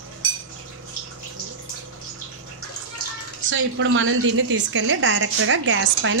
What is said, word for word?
so ఇప్పుడు మనం దీన్ని తీసుకెళ్ళి డైరెక్ట్గా గ్యాస్ పైన